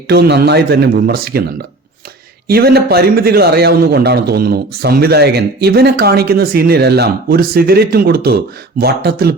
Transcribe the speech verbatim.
ഏറ്റവും നന്നായി തന്നെ വിമർശിക്കുന്നുണ്ട്. ഇവന്റെ പരിമിതികൾ അറിയാവുന്ന കൊണ്ടാണ് തോന്നുന്നു സംവിധായകൻ ഇവനെ കാണിക്കുന്ന സീനിലെല്ലാം ഒരു സിഗരറ്റും കൊടുത്ത് വട്ടത്തിൽ